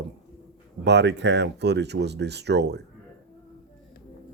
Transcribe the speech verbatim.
body cam footage was destroyed.